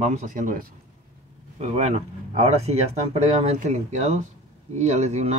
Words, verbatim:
vamos haciendo eso. Pues bueno, ahora sí ya están previamente limpiados y ya les di una